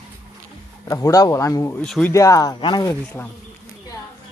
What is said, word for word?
এটা হুডা বল, আমি সুই দেয়া কানা করে দিছিলাম।